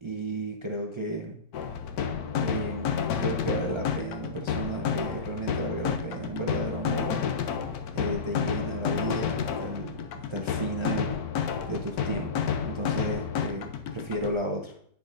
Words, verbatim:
y creo que, que, creo que vale la pena, una persona que realmente valga la pena, un verdadero amor eh, te llena la vida hasta el, hasta el final de tus tiempos. Entonces eh, prefiero la otra.